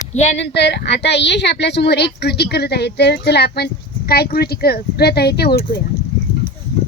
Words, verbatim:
यानंतर आता यश आपल्या समोर एक कृती करत आहे, तर चला आपण काय कृती करत आहे ते ओळखूया.